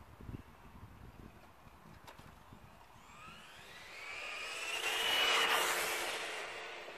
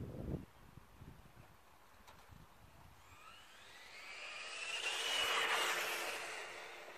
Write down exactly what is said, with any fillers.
(no speech)